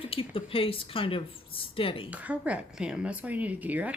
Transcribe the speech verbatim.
to keep the pace kind of steady. Correct, Pam. That's why you need to get your